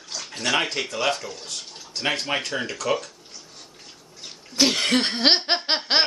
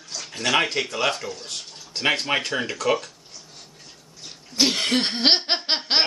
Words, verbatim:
and then I take the leftovers. Tonight's my turn to cook.